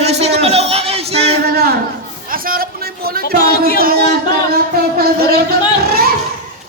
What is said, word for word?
Ayusin ko pala ang ayusin. Asa harap mo na yung bola. Pabagyan mo. Diretso man.